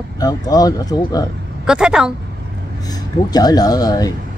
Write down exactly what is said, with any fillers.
Đâu có thuốc rồi. Có thích không? Thuốc chở lợ rồi.